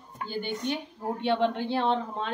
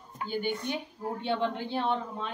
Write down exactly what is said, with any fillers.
ये देखिए रोटियां बन रही हैं और हमारे